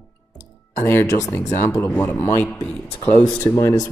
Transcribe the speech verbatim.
And here just an example of what it might be. It's close to minus